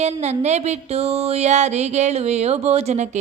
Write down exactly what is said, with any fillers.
ನನ್ನೇ ಬಿಟ್ಟು ಯಾರಿಗೆ ಹೇಳುವೆಯೋ ಭೋಜನಕ್ಕೆ